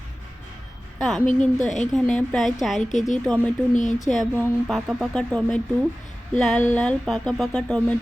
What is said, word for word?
আমি কিন্তু এখানে প্রায় চার কেজি টমেটো নিয়েছি এবং পাকা পাকা টমেটো, লাল লাল পাকা পাকা টমেটো